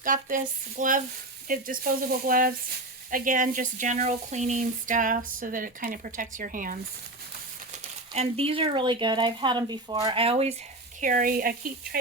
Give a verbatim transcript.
got this glove, disposable gloves. Again, just general cleaning stuff so that it kind of protects your hands. And these are really good. I've had them before. I always carry, I keep